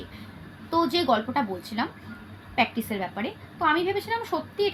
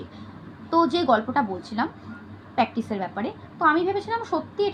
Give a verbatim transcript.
তো যে গল্পটা বলছিলাম প্র্যাকটিসের ব্যাপারে, তো আমি ভেবেছিলাম সত্যি